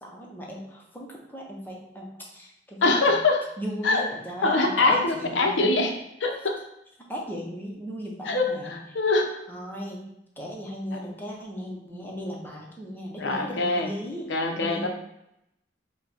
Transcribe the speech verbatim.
xong ấy, mà em phấn khích quá em phải um, cái vui lên trời ơi. Ác nó phải ác dữ vậy. Ác gì nuôi giùm bạn nè. Thôi kể gì hay nghe được cái nghe nghe em đi làm bài cái gì nha. Ok ok ok.